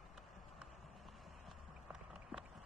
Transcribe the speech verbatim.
(no speech)